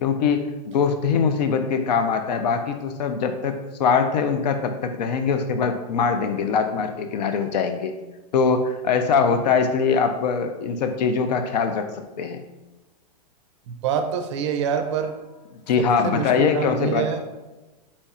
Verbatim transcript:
क्योंकि दोस्त ही मुसीबत के काम आता है, बाकी तो सब जब तक स्वार्थ है उनका तब तक रहेंगे, उसके बाद मार देंगे, लात मार के किनारे हो जाएंगे। तो ऐसा होता है, इसलिए आप इन सब चीजों का ख्याल रख सकते हैं। बात तो सही है यार, पर जी हाँ, सबसे मुश्किल बताइए काम कौन सी ये है। बात।